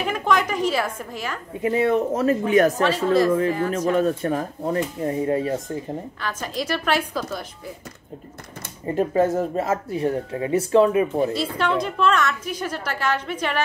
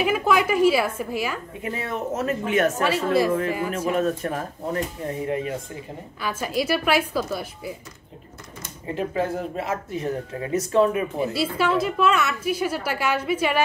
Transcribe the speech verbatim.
এখানে কয়টা হীরা আছে ভাইয়া? এখানে অনেকগুলি আছে, আসলে ওইভাবে গুণে বলা যাচ্ছে না, অনেক হীরাই আছে এখানে। আচ্ছা, এটার প্রাইস কত আসবে? এটার প্রাইস আসবে আটত্রিশ হাজার টাকা ডিসকাউন্টের পরে। ডিসকাউন্টের পর আটত্রিশ হাজার টাকা আসবে। যারা